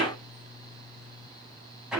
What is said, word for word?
(no speech)